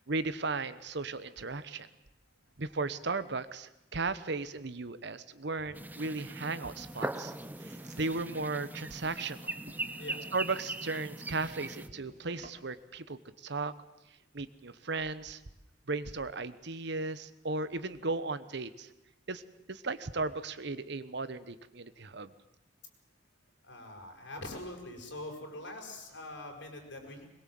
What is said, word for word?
redefined social interaction. Before Starbucks, cafes in the U S weren't really hangout spots. They were more transactional. Starbucks turned cafes into places where people could talk, meet new friends, brainstorm ideas, or even go on dates. It's, it's like Starbucks created a modern day community hub. Uh, absolutely. So for the last uh, minute that we